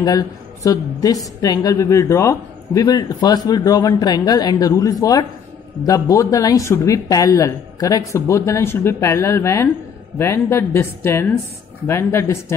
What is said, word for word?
triangle. So this triangle we will draw. We will first will draw one triangle, and the rule is what? The both the lines should be parallel. Correct. So both the lines should be parallel when when the distance when the distance